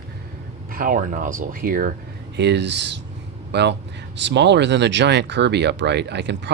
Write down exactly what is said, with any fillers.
power nozzle here is, well, smaller than the giant Kirby upright. I can probably